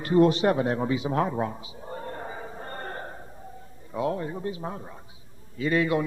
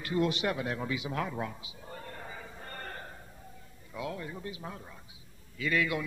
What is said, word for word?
two oh seven, there are going to be some hot rocks. Oh, there's going to be some hot rocks. It ain't going to